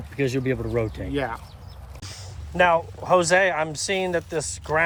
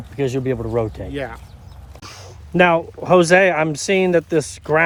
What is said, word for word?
because you'll be able to rotate. Yeah. Now, Jose, I'm seeing that this ground